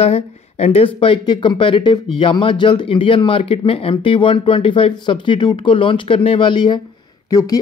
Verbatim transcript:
है। Andes bike के comparative Yamaha जल्द इंडियन मार्केट में M T one twenty five substitute को लॉन्च करने वाली है, क्योंकि